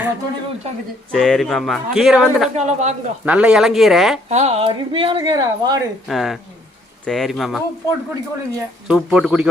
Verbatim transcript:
சரி மாமா. கீரை வந்து நல்ல இளங்கீரை, அருமையான கீரை. வாடு. சரி மாமா. சூப் போட்டு குடிக்க. சூப் போட்டு குடிக்க